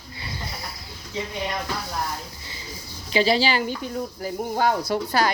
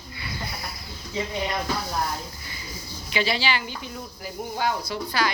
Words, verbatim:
เจ็บแอวท่านลายแกจะย่างมีพิรุธเลยมุ่งว่าวสงสัย